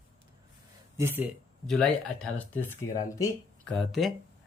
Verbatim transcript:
जिसे जुलाई अठारह सौ तीस की क्रांति कहते